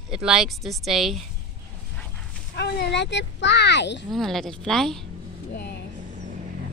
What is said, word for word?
It likes to stay. I want to let it fly. You want to let it fly? Yes.